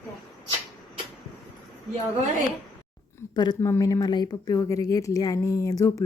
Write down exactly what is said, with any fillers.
परत मम्मीने मला ही पप्पी वगैरे घेतली आणि झोपलो.